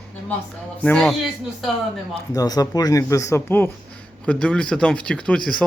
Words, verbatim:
Нема сала. Все нема. Є, але сала нема. Да, сапожник без сапог. Хоч дивлюся там в тіктоці,